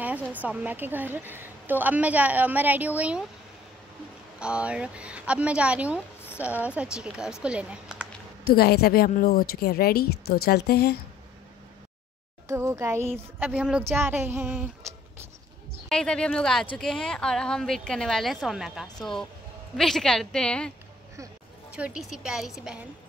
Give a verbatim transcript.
है सौम्या के घर। तो अब मैं जा मैं रेडी हो गई हूँ और अब मैं जा रही हूँ सच्ची के घर उसको लेने। तो गाइस अभी हम लोग हो चुके हैं रेडी, तो चलते हैं। तो गाइस अभी हम लोग जा रहे हैं। गाइस अभी हम लोग आ चुके हैं और हम वेट करने वाले हैं सौम्या का। सो वेट करते हैं। छोटी सी प्यारी सी बहन